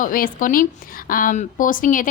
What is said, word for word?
వేసుకొని పోస్టింగ్ అయితే